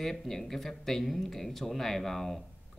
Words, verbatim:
xếp những cái phép tính cái số này vào